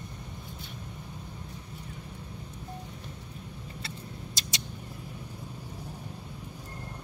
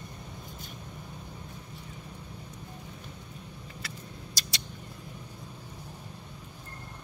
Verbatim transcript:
(no speech)